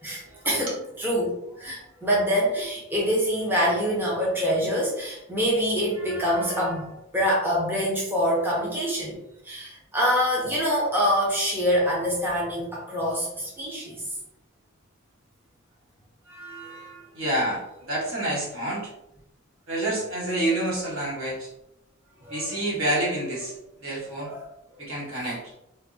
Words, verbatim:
True. But then, if they see value in our treasures, maybe it becomes a, bra- a bridge for communication. Uh, you know, uh, share understanding across species. Yeah, that's a nice thought. Treasures as a universal language. We see value in this, therefore, we can connect.